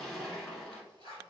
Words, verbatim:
(no speech)